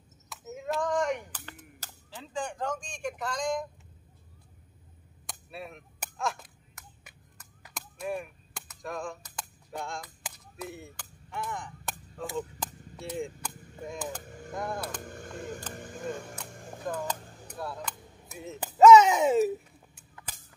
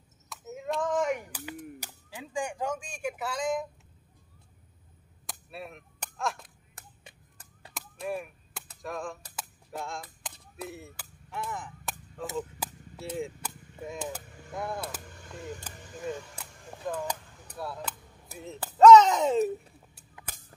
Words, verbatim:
rồi ente rong ti ket kale neng ah neng song sámสี่ห้าหกเจ็ดแปดเก้าสิบสิบเอ็ดสิบสองสิบสามสิบสี่เฮ้ย